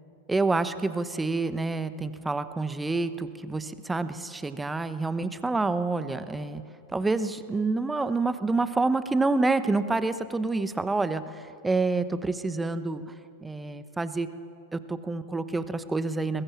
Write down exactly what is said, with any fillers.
Eu acho que você, né, tem que falar com jeito, que você sabe, chegar e realmente falar: "Olha, eh", talvez numa numa de uma forma que não, né, que não pareça tudo isso, falar: "Olha, eh, tô precisando, eh, fazer eu tô com coloquei outras coisas aí na